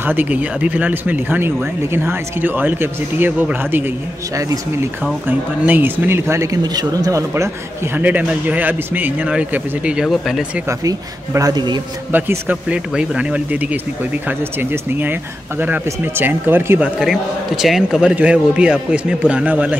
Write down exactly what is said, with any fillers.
बढ़ा दी गई है। अभी फ़िलहाल इसमें लिखा नहीं हुआ है, लेकिन हाँ इसकी जो ऑयल कैपेसिटी है वो बढ़ा दी गई है। शायद इसमें लिखा हो कहीं पर, नहीं इसमें नहीं लिखा है, लेकिन मुझे शोरूम से मालूम पड़ा कि हंड्रेड एम एल जो है अब इसमें इंजन ऑयल कैपेसिटी जो है वो पहले से काफ़ी बढ़ा दी गई है। बाकी इसका प्लेट वही पुराने वाली दे दी गई, इसमें कोई भी खास चेंजेस नहीं आए। अगर आप इसमें चैन कवर की बात करें तो चैन कवर जो है वो भी आपको इसमें पुराना वाला